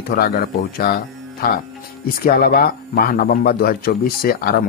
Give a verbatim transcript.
पिथौरागढ़ पहुंचा था। इसके अलावा माह नवंबर दो हज़ार चौबीस से आरंभ